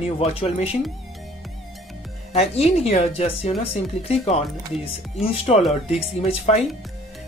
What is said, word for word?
new virtual machine. And in here, just you know simply click on this installer disk image file,